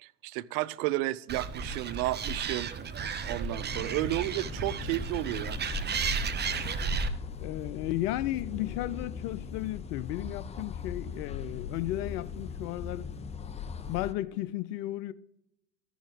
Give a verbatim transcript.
İşte kaç kalori yakmışım, ne yapmışım ondan sonra. Öyle olunca çok keyifli oluyor ya. Ee, yani dışarıda çalışılabilir tabii. Benim yaptığım şey, e, önceden yaptığım şu aralar bazen kesintiye uğruyor.